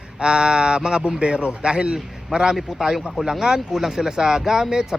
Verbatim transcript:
uh, mga bumbero dahil marami po tayong kakulangan, kulang sila sa gamit, sa